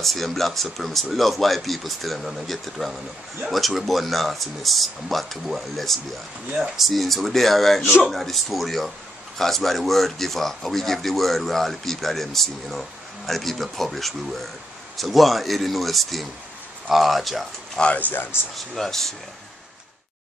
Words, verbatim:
saying black supremacy. We love white people still and don't get it wrong enough. Yeah. Watch we born naughtiness and bad to boy and lesbian. Yeah. See, so we're there right now sure. in the studio because we are the word giver and we yeah. give the word where all the people are them sing, you know, mm-hmm. and the people that publish we word. So go on hear the newest thing. Ah, ja, always the answer.